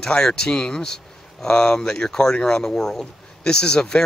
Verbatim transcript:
entire teams um, that you're karting around the world. This is a very